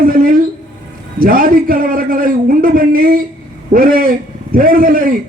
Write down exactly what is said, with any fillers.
ஜாதி கலவரங்களை உண்டு பண்ணி ஒரு தேர்தலை